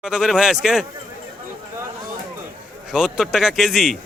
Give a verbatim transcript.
কত করে ভাই আজকে? সত্তর টাকা কেজি।